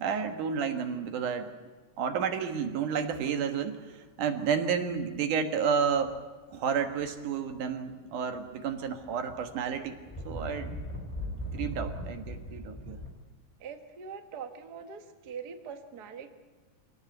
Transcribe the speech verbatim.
I don't like them because I automatically don't like the face as well. And then then they get a horror twist to them or becomes an horror personality. So I creeped out. I get creeped out here. If you are talking about the scary personality,